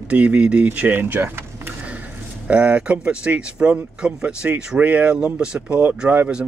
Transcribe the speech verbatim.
D V D changer. Uh, comfort seats front, comfort seats rear, lumbar support, drivers and